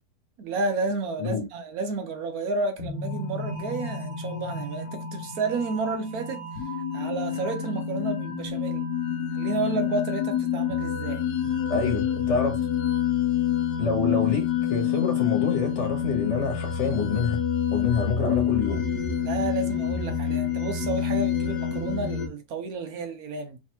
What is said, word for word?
لا لازم لازم لازم اجربها. ايه رايك لما اجي المره الجايه ان شاء الله هنعملها؟ انت كنت بتسالني المره اللي فاتت على طريقه المكرونه بالبشاميل، خليني اقول لك بقى طريقتها بتتعمل ازاي. ايوه تعرف، لو لو ليك خبره في الموضوع يا ريت تعرفني، لان انا حرفيا مدمنها مدمنها ممكن اعملها كل يوم. لا لازم اقول لك عليها. انت بص، اول حاجه بتجيب المكرونه الطويله اللي هي الاقلام.